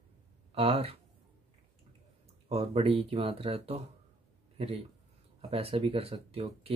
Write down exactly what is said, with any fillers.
Are और बड़ी ई की मात्रा है तो रे। आप ऐसा भी कर सकते हो कि